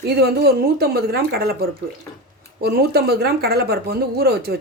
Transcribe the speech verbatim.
இது வந்து ஒரு நூற்றம்பது கிராம் கடலைப்பருப்பு. ஒரு நூற்றம்பது கிராம் கடலைப்பருப்பு வந்து ஊற வச்சு